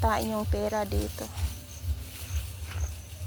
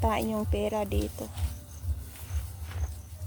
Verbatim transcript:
tayong pera dito.